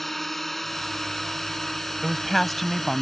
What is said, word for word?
It was passed to me by